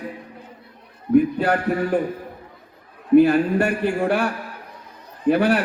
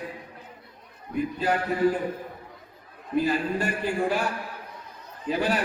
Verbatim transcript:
విద్యార్థులు మీ అందరికీ కూడా ఏమైనా